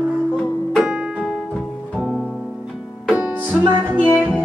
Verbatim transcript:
수많은 예